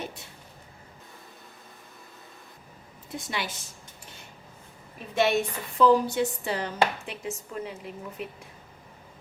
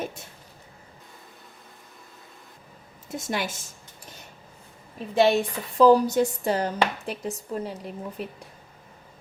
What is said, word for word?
It just nice. If there is a foam, just um, take the spoon and remove it.